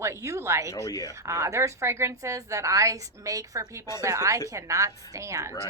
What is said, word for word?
what you like. Oh, yeah. Uh, yeah. There's fragrances that I make for people that I cannot stand. Right.